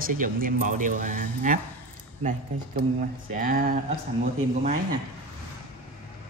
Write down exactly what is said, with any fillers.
Sử dụng thêm bộ điều áp này, cái công sẽ ốp sành mua thêm của máy ha.